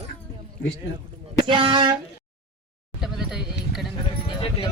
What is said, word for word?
మొట్టమొదట ఇక్కడ